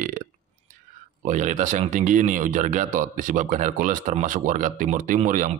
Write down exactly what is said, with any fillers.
Loyalitas yang tinggi ini, ujar Gatot, disebabkan Hercules termasuk warga Timur-Timur yang